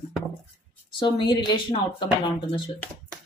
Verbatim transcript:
So మీ relation outcome ఎలా ఉంటుందో చూద్దాం.